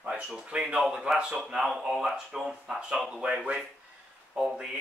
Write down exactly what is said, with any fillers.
Right, so we've cleaned all the glass up now, all that's done, that's out the way with. All the